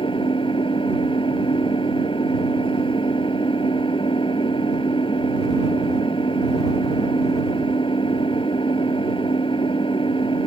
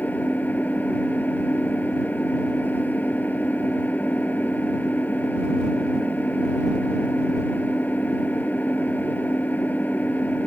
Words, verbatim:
(no speech)